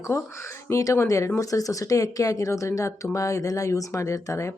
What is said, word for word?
ನೀಟಾಗಿ ಒಂದು ಎರಡು ಮೂರು ಸರಿ ಸೊಸೈಟಿ ಎಕ್ಕೆ ಆಗಿರೋದ್ರಿಂದ ಅದು ತುಂಬ ಇದೆಲ್ಲ ಯೂಸ್ ಮಾಡಿರ್ತಾರೆ.